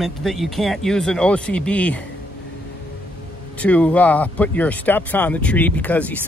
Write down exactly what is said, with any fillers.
that you can't use an O C B to uh, put your steps on the tree because he